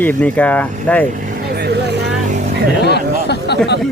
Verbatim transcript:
ทีบนี่ก็ได้